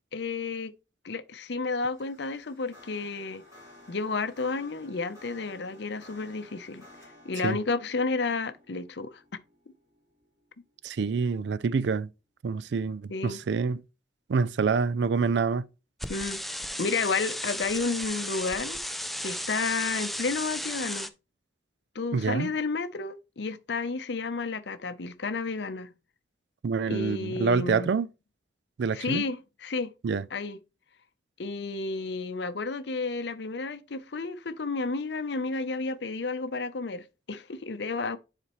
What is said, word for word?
Eh, cla- sí me he dado cuenta de eso porque llevo hartos años y antes de verdad que era súper difícil. Y la Sí, única opción era lechuga. sí, la típica, como si, no Sí. sé, una ensalada, no comen nada más. Mm. Mira, igual acá hay un lugar que está en pleno Baquedano. Tú sales ¿Ya? del metro y está ahí, se llama la Catapilcana Vegana. Como en el, al lado Y del teatro de la Chile. sí, sí, Ya. ahí. Y me acuerdo que la primera vez que fui, fui con mi amiga. Mi amiga ya había pedido algo para comer. Y veo a